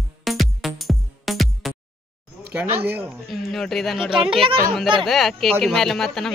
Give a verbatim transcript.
candle ನೋಡ್ರಿ ಇದ ನೋಡ್ರಿ ಕೇಕ್ ಮುಂದಿರದ ಕೇಕಿನ ಮೇಲೆ ಮತ್ತ